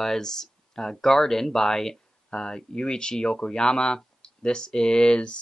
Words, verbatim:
was uh, Garden by uh, Yuichi Yokoyama. This is